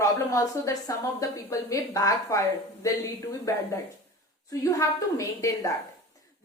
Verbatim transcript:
problem also that some of the people may backfire, they lead to be bad diets. So you have to maintain that.